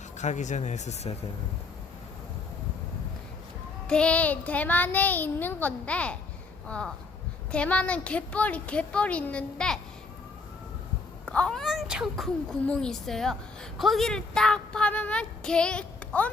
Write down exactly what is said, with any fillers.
가기 전에 했었어야 되는데. 대, 대만에 있는 건데 어, 대만은 갯벌이 갯벌이 있는데 엄청 큰 구멍이 있어요. 거기를 딱 파면 개